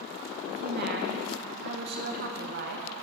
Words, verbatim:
Hey Mary, how was your healthy life?